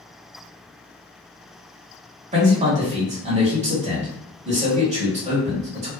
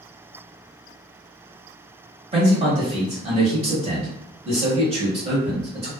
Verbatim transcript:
Frenzied by defeat and their heaps of dead, the Soviet troops opened a